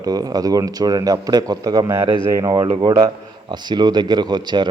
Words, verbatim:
అదిగోండి చూడండి, అప్పుడే కొత్తగా మ్యారేజ్ అయిన వాళ్ళు కూడా ఆ సిలువ దగ్గరకు వచ్చారు.